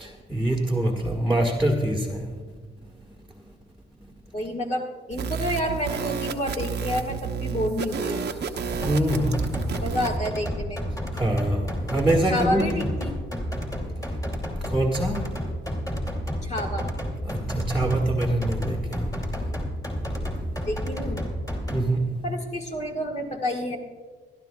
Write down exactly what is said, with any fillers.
ये तो मतलब मास्टरपीस है। वही मतलब इनको तो यार मैंने दो तीन बार देख लिया है, मैं तब भी बोर नहीं हुई। मजा आता है देखने में। हाँ हमेशा कभी। कौन सा? छावा। अच्छा छावा तो मैंने नहीं देखी। देखी तुमने? पर इसकी स्टोरी तो हमें पता ही है।